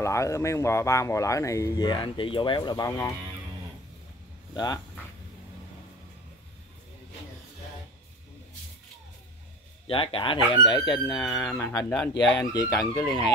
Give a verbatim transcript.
Lỡ mấy con bò ba bò lỡ này về anh chị vỗ béo là bao ngon đó. Giá cả thì em để trên màn hình đó anh chị ơi, anh chị cần cứ liên hệ